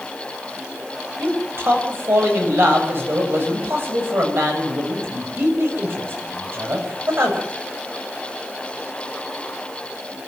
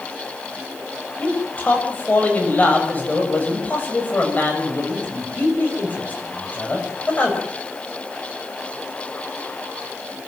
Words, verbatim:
He talked of falling in love as though it was impossible for a man and woman to be deeply interested in each other without